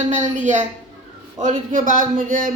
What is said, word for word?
मैंने लिया है और इसके बाद मुझे